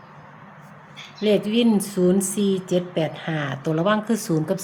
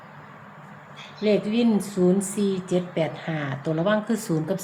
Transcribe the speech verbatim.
เลขวินศูนย์ สี่ เจ็ด แปด ห้าตัวระวังคือศูนย์กับ